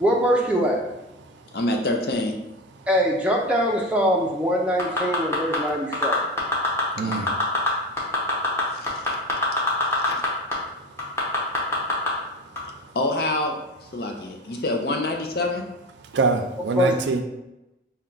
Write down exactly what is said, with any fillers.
What verse you at? I'm at thirteen. Hey, jump down to Psalms one nineteen and verse ninety-seven. Mm. Oh, how, Salaki, you said one ninety-seven? God, one nineteen.